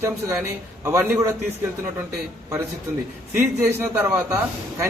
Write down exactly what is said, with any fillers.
Systems గానీ అవన్నీ కూడా తీసుకెళ్తున్నటువంటి పరిస్థితి ఉంది. సీజ్ చేసిన తర్వాత